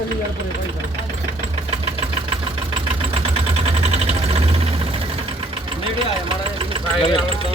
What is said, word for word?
ਨੇੜੇ ਆਇਆ ਮਾੜਾ ਜਿਹਾ